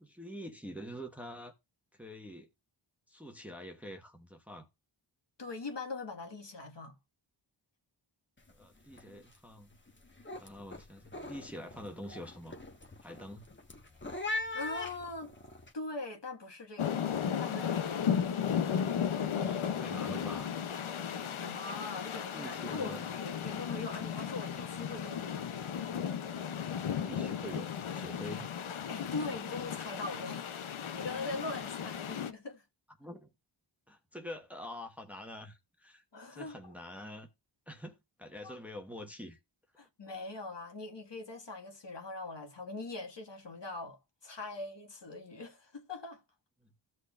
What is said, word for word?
是一体的，就是它可以竖起来，也可以横着放。对，一般都会把它立起来放。呃，立起来放，啊，我想想，立起来放的东西有什么？台灯。啊，对，但不是这个。太难了吧？啊，这个很难，但我猜一点都没有，而且还是我第一次会用的。第一次会用水杯。哎，对，你终于猜到了，你刚刚在乱猜。这个啊、好难啊，这很难啊，感觉还是没有默契。没有啦，你你可以再想一个词语，然后让我来猜，我给你演示一下什么叫猜词语。